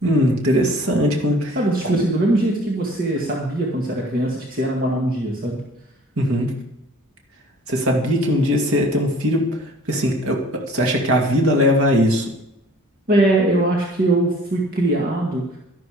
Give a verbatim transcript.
Hum, interessante. com- Sabe, tipo assim, do mesmo jeito que você sabia quando você era criança de que você ia namorar um dia, sabe? Uhum. Você sabia que um dia você ia ter um filho? Porque assim, eu- você acha que a vida leva a isso? É, eu acho que eu fui criado.